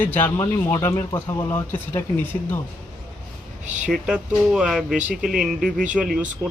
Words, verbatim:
Germany মডার্নের কথা বলা হচ্ছে, সেটা কি নিষিদ্ধ? সেটা তো বেসিক্যালি ইন্ডিভিজুয়াল ইউজ